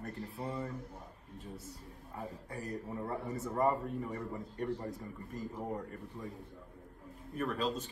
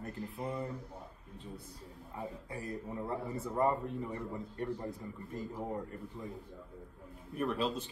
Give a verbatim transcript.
making it fun, and just, I, hey, when, a, when it's a rivalry, you know, everybody, everybody's going to compete hard every play. You ever held the